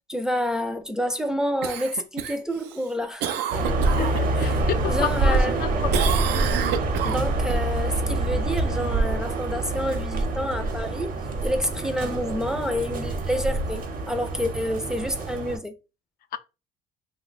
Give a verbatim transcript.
Tu vas, tu dois sûrement euh, m'expliquer tout le cours là. Genre, euh, donc, euh, ce qu'il veut dire, genre, euh, la Fondation Louis Vuitton à Paris, elle exprime un mouvement et une légèreté, alors que euh, c'est juste un musée.